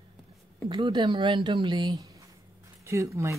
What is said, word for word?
glue them randomly to my